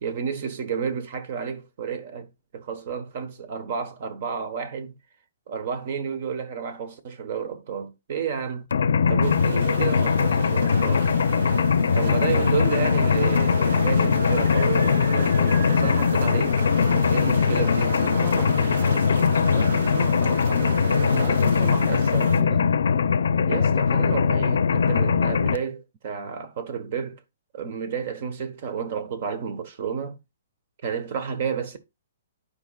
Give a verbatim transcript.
يا فينيسيوس الجماهير بتحكم عليك في فريقك خسران خمسة أربعة أربعة واحد أربعة اتنين، ويجي يقول لك أنا معايا خمستاشر دوري أبطال. ليه يا عم؟ طب أنت كده معاك خمستاشر أبطال. طب ما ده يدل يعني إن فاهم فرقة قوية، بس أنا حطيت عليك. إيه المشكلة في دي؟ يا اسطى يا اسطى خلينا واقعيين. أنت من بداية فترة بيب، من بداية ألفين وستة وأنت محطوط عليك من برشلونة، كانت راحة جاية بس